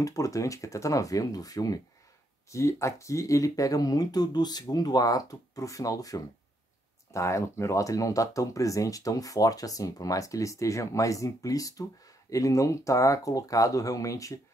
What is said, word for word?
muito importante, que até tá na venda do filme, que aqui ele pega muito do segundo ato pro final do filme. Tá? No primeiro ato ele não tá tão presente, tão forte assim, por mais que ele esteja mais implícito, ele não tá colocado realmente